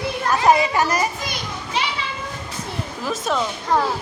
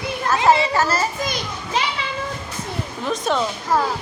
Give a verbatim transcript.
আচ্ছা এখানে বুঝছো?